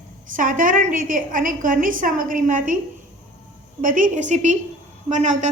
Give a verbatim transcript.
સાધારણ રીતે અને ઘરની સામગ્રીમાંથી બધી રેસીપી બનાવતા